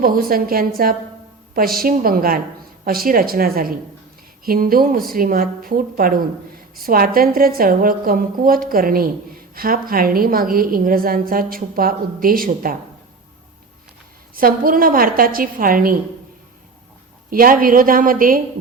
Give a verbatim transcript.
बहुसंख्यांचा पश्चिम बंगाल अशी रचना झाली. हिंदू मुस्लिमात फूट पाडून स्वातंत्र्य चळवळ कमकुवत करणे हा फाळणीमागे इंग्रजांचा छुपा उद्देश होता. संपूर्ण भारताची फाळणी या विरोधामध्ये